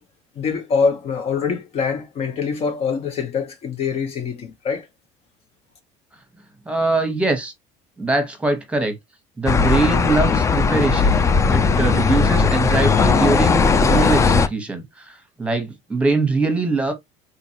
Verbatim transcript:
They all uh, already plan mentally for all the setbacks if there is anything, right? Uh, yes, that's quite correct. The brain loves preparation. It uh, reduces anxiety during real execution. Like brain really love